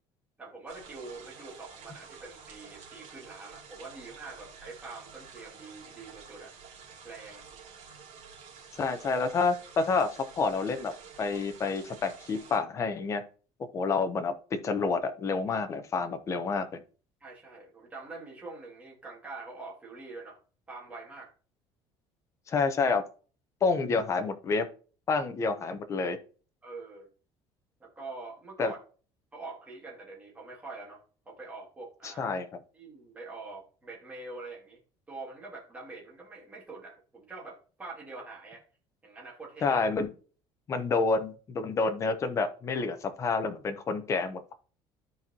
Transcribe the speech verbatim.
แต่ผมว่าสกิลสกิลสองมันที่เป็นตีตีขึ้นน้ำผมว่าดีมากแบบใช้ฟาร์มต้นเทียมดีดีสุดๆอะแรงใช่ใช่แล้วถ้าแล้วถ้าซัพพอร์ตเราเล่นแบบไปไปสแต็กคีปป่าให้อย่างเงี้ยโอ้โหเราเหมือนแบบติดจรวดอะเร็วมากเลยฟาร์มแบบเร็วมากเลยใช่ใช่ผมจำได้มีช่วงหนึ่งนี่กังก้าเขาออกฟิลลี่ด้วยเนาะฟาร์มไวมากใช่ใช่แบบป้องเดียวหายหมดเวฟปั้งเดียวหายหมดเลยเออแล้วก็เมื่อแต่ก่อนเขาออกคลีกันแต่เดี๋ยวนี้เขาไม่ค่อยแล้วเนาะเขาไปออกพวกอ่าใช่ครับอินไปออกเบดเมลอะไรอย่างนี้ตัวมันก็แบบดาเมจมันก็ไม่ไม่สุดอ่ะผมชอบแบบฟาดทีเดียวหายอะอย่างนั้นนะโคตรเท่ใช่มันมันโดนโดนโดนเนิร์ฟจนแบบไม่เหลือสภาพเลยเหมือนเป็นคนแก่หมด